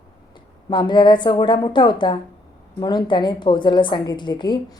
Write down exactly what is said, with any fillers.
मामलेदाराचा घोडा मोठा होता म्हणून त्याने फौजाला सांगितले की